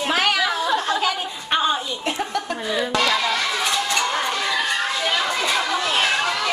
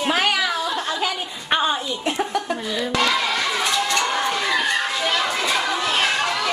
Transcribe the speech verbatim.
ไม่เอาเอาแค่นี้เอาออกอีกมันเริ่ม